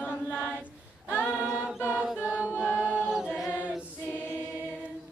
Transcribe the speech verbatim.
sunlight above the world and sin.